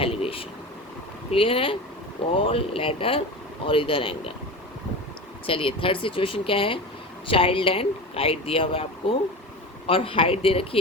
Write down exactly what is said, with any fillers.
Elevation. Clear है? Wall, ladder और इधर एंगल। चलिए थर्ड सिचुएशन क्या है? चाइल्ड एंड काइट दिया हुआ है आपको और हाइट दे रखी है